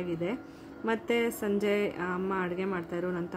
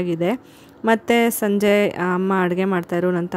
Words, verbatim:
ಆಗಿದೆ. ಮತ್ತು ಸಂಜೆ ಅಮ್ಮ ಅಡುಗೆ ಮಾಡ್ತಾಯಿದ್ರು. ನನ್ನ